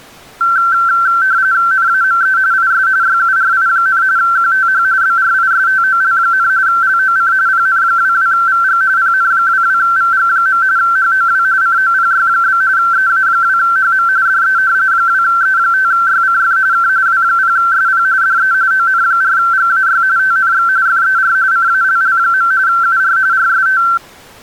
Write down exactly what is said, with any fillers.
(no speech)